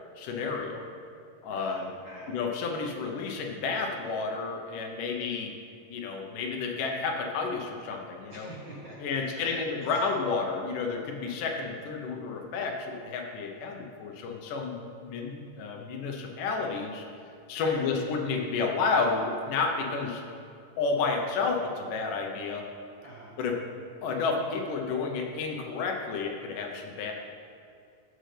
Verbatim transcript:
scenario. Uh, you know, if somebody's releasing bath water and maybe, you know, maybe they've got hepatitis or something, you know, and it's getting into groundwater, you know, there could be second and third order effects that would have to be accounted for. So in some min, uh, municipalities, some of this wouldn't even be allowed, not because all by itself it's a bad idea, but if enough people are doing it incorrectly, it could have some bad